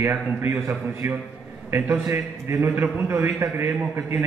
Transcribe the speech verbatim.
que ha cumplido esa función. Entonces, desde nuestro punto de vista, creemos que tiene